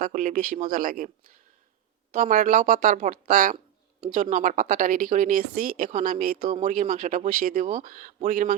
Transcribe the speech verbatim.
ভর্তা করলে বেশি মজা লাগে। তো আমার লাউ পাতার ভর্তা জন্য আমার পাতাটা রেডি করে নিয়েছি। এখন আমি এই তো মুরগির মাংসটা বসিয়ে দেব। মুরগির মাংস